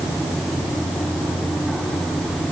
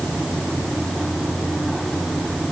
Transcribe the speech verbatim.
(no speech)